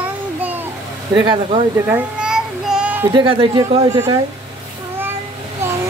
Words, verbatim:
এটা কাজ কো এটা কাজ এটা কাজ এটা কো এটা কাজ